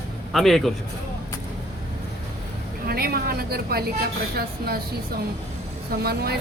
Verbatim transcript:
आम्ही हे करू शकतो. ठाणे महानगरपालिका प्रशासनाशी सम समन्वय